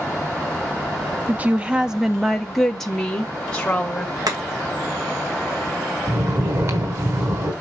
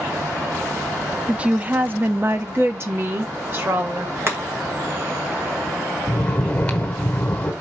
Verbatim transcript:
But you has been mighty good to me, Mister Oliver.